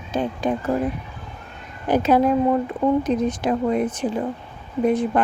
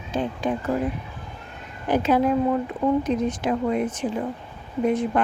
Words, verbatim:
একটা একটা করে। এখানে মোট উনত্রিশটা হয়েছিল, বেশ